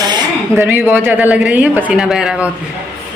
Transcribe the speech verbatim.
गर्मी बहुत ज़्यादा लग रही है, पसीना बह रहा है बहुत।